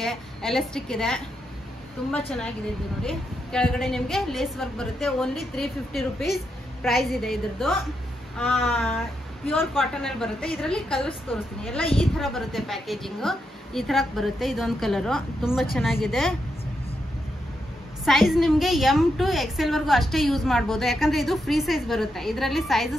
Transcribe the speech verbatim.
Elastic ಇದೆ, ತುಂಬಾ ಚೆನ್ನಾಗಿದೆ ಇದು ನೋಡಿ. ಕೆಳಗಡೆ ನಿಮಗೆ ಲೇಸ್ ವರ್ಕ್ ಬರುತ್ತೆ. Only three fifty rupees price ಇದೆ ಇದ್ರದ್ದು. ಪ್ಯೂರ್ ಕಾಟನ್ ಅಲ್ಲಿ ಬರುತ್ತೆ. ಇದರಲ್ಲಿ ಕಲರ್ಸ್ ತೋರಿಸ್ತೀನಿ. ಎಲ್ಲ ಈ ತರ ಬರುತ್ತೆ ಪ್ಯಾಕೇಜಿಂಗ್, ಈ ತರ ಬರುತ್ತೆ. ಇದೊಂದು ಕಲರು ತುಂಬಾ ಚೆನ್ನಾಗಿದೆ. ಸೈಜ್ ನಿಮಗೆ ಎಂ ಟು ಎಕ್ಸೆಲ್ ವರ್ಗೂ ಅಷ್ಟೇ ಯೂಸ್ ಮಾಡ್ಬೋದು, ಯಾಕಂದ್ರೆ ಇದು ಫ್ರೀ ಸೈಜ್ ಬರುತ್ತೆ. ಇದರಲ್ಲಿ ಸೈಜ್